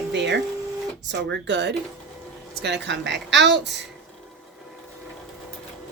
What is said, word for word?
there. So we're good. It's going to come back out.